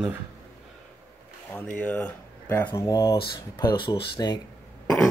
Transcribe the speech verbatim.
On the uh, bathroom walls, pedestals stink.